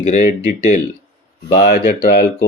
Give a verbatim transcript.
great detail by the trial court